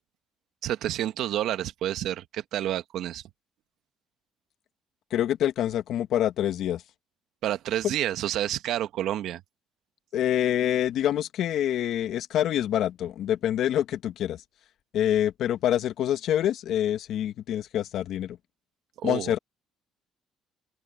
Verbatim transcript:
Setecientos dólares puede ser. ¿Qué tal va con eso? Creo que te alcanza como para tres días. Para tres Pues días, o sea, es caro Colombia. eh, digamos que es caro y es barato, depende de lo que tú quieras. Eh, pero para hacer cosas chéveres, eh, sí tienes que gastar dinero. Oh, Montserrat,